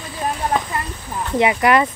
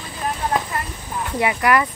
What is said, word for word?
di atas.